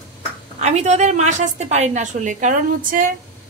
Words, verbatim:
আমি তো ওদের মা সাজতে পারি না আসলে, কারণ হচ্ছে